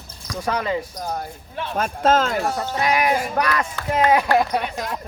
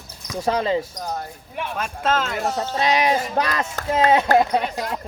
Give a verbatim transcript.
Rosales. Patay. Sa tres. Basket.